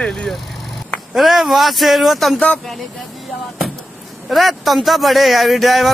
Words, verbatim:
अरे वाह शेर, तुम तो अरे तुम तो बड़े हैवी ड्राइवर